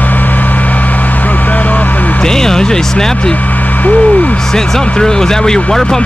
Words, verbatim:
Broke that off and damn, this really snapped it. Woo, sent something through it. Was that where your water pump